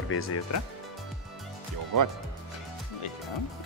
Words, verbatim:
vé zé-re. Jó volt? Igen.